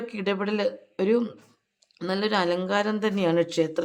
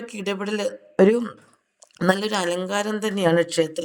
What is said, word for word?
ഇടപെടൽ ഒരു നല്ലൊരു അലങ്കാരം തന്നെയാണ് ക്ഷേത്ര